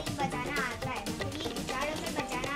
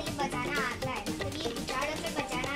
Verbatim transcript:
बजाना आता है, तो ये गिटार हमें बजाना